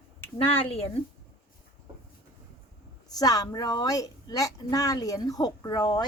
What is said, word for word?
หน้าเหรียญสามร้อยและหน้าเหรียญหกร้อย